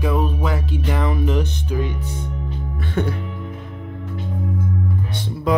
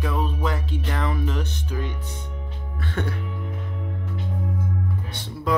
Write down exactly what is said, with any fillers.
goes wacky down the streets. Somebody